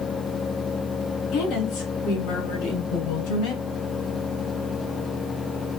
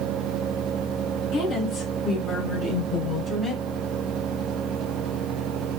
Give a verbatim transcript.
Penance, we murmured in bewilderment.